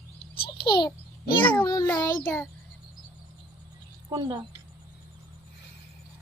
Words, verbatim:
chicken এই লাগা মনে হয় এটা কোনটা